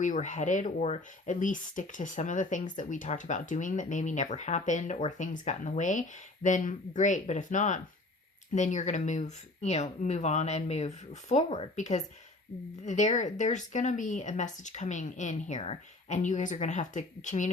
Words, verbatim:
we were headed, or at least stick to some of the things that we talked about doing that maybe never happened or things got in the way, then great. But if not, then you're going to move, you know, move on and move forward, because there, there's going to be a message coming in here, and you guys are going to have to communicate